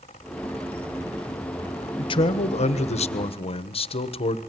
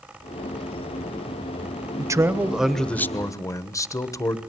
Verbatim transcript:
We travelled under this north wind, still toward